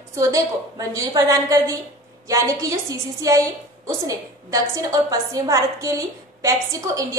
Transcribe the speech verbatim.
सौदे को मंजूरी प्रदान कर दी, यानी कि जो सी सी सी आई उसने दक्षिण और पश्चिमी भारत के लिए पेप्सी को इंडिया